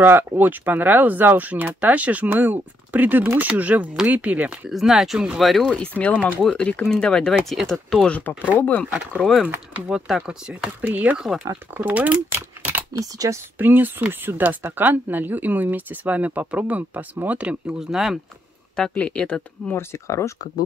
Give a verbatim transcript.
Очень понравилось, за уши не оттащишь. Мы предыдущий уже выпили. Знаю, о чем говорю, и смело могу рекомендовать. Давайте это тоже попробуем. Откроем. Вот так вот все это приехало. Откроем. И сейчас принесу сюда стакан, налью, и мы вместе с вами попробуем, посмотрим и узнаем, так ли этот морсик хорош, как был